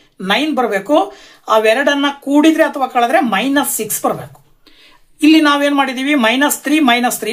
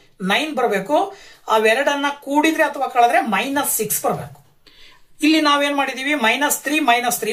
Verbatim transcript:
Nine ಬರಬೇಕು. ಅವೆರಡನ್ನ ಕೂಡಿದ್ರೆ ಅಥವಾ ಕಳೆದ್ರೆ ಮೈನಸ್ ಸಿಕ್ಸ್ ಬರಬೇಕು. ಇಲ್ಲಿ ನಾವೇನ್ ಮಾಡಿದೀವಿ, ಮೈನಸ್ ತ್ರೀ ಮೈನಸ್ ತ್ರೀ